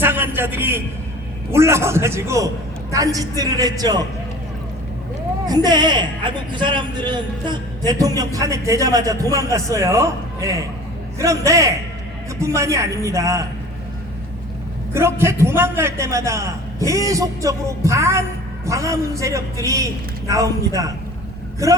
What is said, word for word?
이상한 자들이 올라와가지고 딴짓들을 했죠. 근데 아이고 그 사람들은 딱 대통령 탄핵 되자마자 도망갔어요. 예. 그런데 그뿐만이 아닙니다. 그렇게 도망갈 때마다 계속적으로 반 광화문 세력들이 나옵니다.